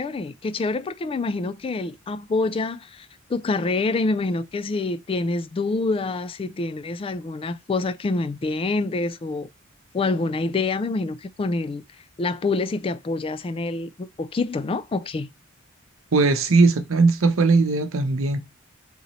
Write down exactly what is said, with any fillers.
chévere, qué chévere porque me imagino que él apoya tu carrera y me imagino que si tienes dudas, si tienes alguna cosa que no entiendes o, o alguna idea, me imagino que con él la pules y te apoyas en él un poquito, ¿no? ¿O qué? Pues sí, exactamente esa fue la idea también.